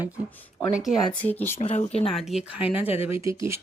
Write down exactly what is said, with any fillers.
অনেকে আছে কৃষ্ণ ঠাকুরকে না দিয়ে খায় না, যাদের বাড়িতে কৃষ্ণ